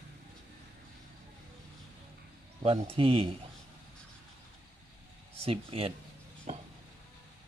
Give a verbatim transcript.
วันที่สิบเอ็ด